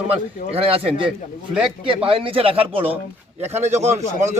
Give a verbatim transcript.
এখানে আছেন যে ফ্ল্যাগকে পায়ের নিচে রাখার পরও এখানে যখন সমালোচনা